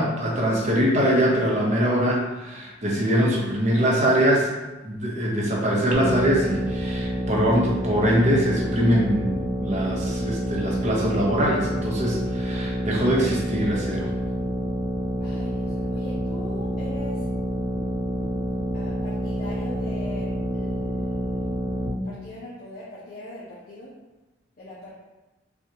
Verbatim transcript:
a transferir para allá, pero a la mera hora decidieron suprimir las áreas, de, desaparecer las áreas y por, por ende se suprimen las, este, las plazas laborales. Entonces dejó de existir Acero.